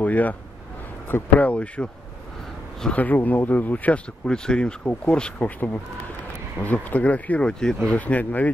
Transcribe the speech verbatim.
Я, как правило, еще захожу на вот этот участок улицы Римского-Корсакова, чтобы зафотографировать и это же снять на видео.